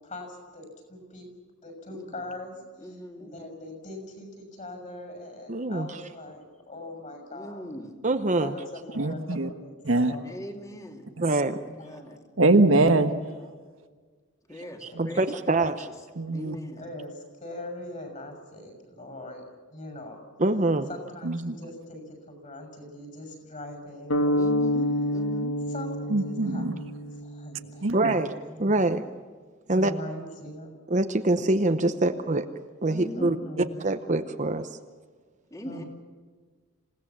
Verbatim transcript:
passed the two people, the two cars, mm-hmm. and then they did hit each other, and mm. I was like, "Oh my God, mm-hmm. that is a miracle in itself." Amen. Right. Amen. Yes. Praise God. Amen. It's scary, and I said, "Lord, you know, mm-hmm. sometimes you just take it for granted. You just driving, mm-hmm. something just happens, and, right, right, and that you. that you can see Him just that quick. That He grew mm-hmm. just that quick for us. Amen.